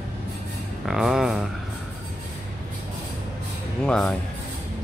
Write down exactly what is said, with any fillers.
Đó. Đúng rồi.